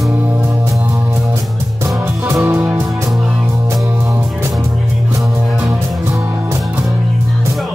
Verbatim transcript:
(no speech)